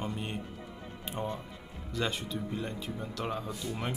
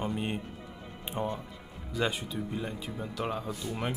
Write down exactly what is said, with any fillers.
ami az elsütő billentyűben található meg.